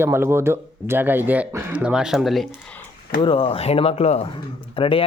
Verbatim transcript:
ಮಲಗೋದು ಜಾಗ ಇದೆ ನಮ್ಮ ಆಶ್ರಮದಲ್ಲಿ. ಇವರು ಹೆಣ್ಮಕ್ಳು ರೆಡಿ